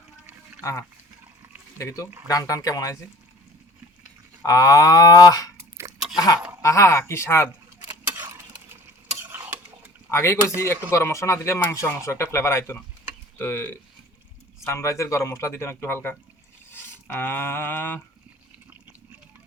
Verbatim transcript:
আহা দেখি তো গ্রান টান কেমন আছে। আহ আহা আহা কি স্বাদ। আগেই কইছি একটু গরম মশলা না দিলে মাংস মাংস একটা ফ্লেভার আইতো না, তো সানরাইজের গরম মশলা দিলাম একটু হালকা।